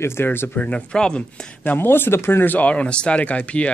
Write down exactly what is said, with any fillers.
if there's a printf problem. Now, most of the printers are on a static I P